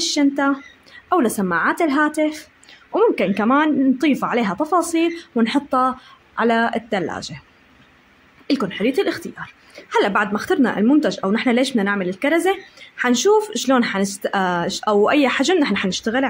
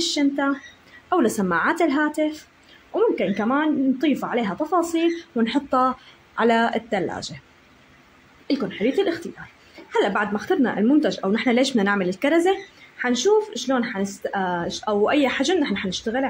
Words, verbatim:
الشنطة أو لسماعات الهاتف، وممكن كمان نضيف عليها تفاصيل ونحطها على الثلاجة. لكم حرية الاختيار. هلا بعد ما اخترنا المنتج أو نحن ليش بدنا نعمل الكرزة، حنشوف شلون حنست... أو أي حجم نحن حنشتغل